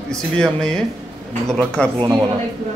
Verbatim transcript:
इसीलिए हमने ये मतलब रखा है पुराना वाला।